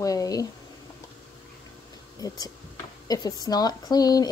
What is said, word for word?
way. It, if it's not clean,